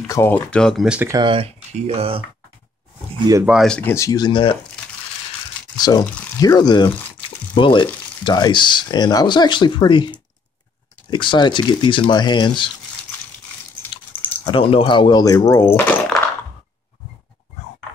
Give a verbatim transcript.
called Doug Mystikai. He uh, he advised against using that. So here are the bullet dice, and I was actually pretty excited to get these in my hands. I don't know how well they roll.